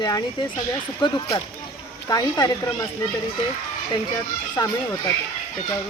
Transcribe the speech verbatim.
आणि ते सगळ्या सुखदुःखात काही कार्यक्रम असले तरी ते त्यांच्यात सामील होतात. त्याच्यावर